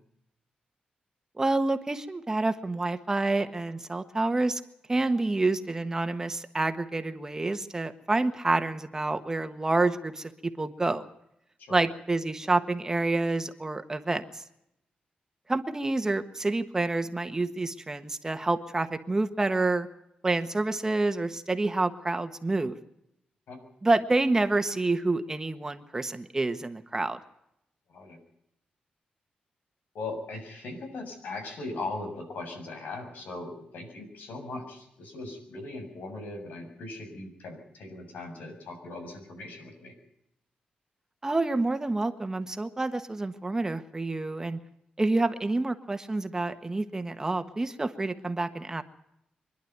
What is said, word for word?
Well, location data from Wi Fi and cell towers can be used in anonymous, aggregated ways to find patterns about where large groups of people go, Sure. like busy shopping areas or events. Companies or city planners might use these trends to help traffic move better, plan services, or study how crowds move. Okay. But they never see who any one person is in the crowd. Got it. Well, I think that that's actually all of the questions I have. So thank you so much. This was really informative, and I appreciate you kind of taking the time to talk through all this information with me. Oh, you're more than welcome. I'm so glad this was informative for you. And if you have any more questions about anything at all, please feel free to come back and ask.